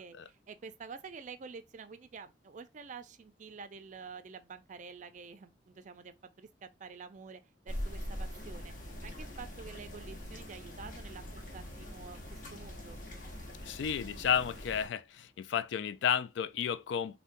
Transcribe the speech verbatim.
è questa cosa che lei colleziona, quindi ti ha oltre alla scintilla del della bancarella che appunto diciamo ti ha fatto riscattare l'amore verso questa passione, anche il fatto che lei collezioni ti ha aiutato nell'approcciarti di nuovo a questo mondo? Sì, diciamo che infatti ogni tanto io com